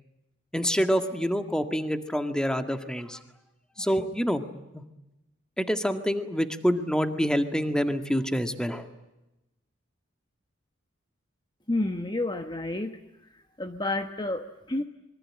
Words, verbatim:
instead of you know copying it from their other friends. So you know it is something which would not be helping them in future as well. Hmm, you are right. But uh,